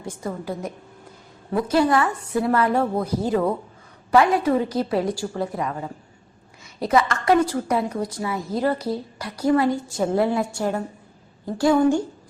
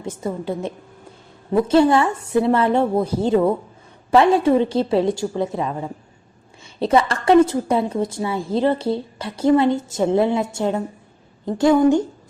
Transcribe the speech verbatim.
అనిపిస్తూ ఉంటుంది. ముఖ్యంగా సినిమాలో ఓ హీరో పల్లెటూరుకి పెళ్లి చూపులకు రావడం, ఇక అక్కని చూడటానికి వచ్చిన హీరోకి టకీమని చెల్లెలు నచ్చడం, ఇంకేముంది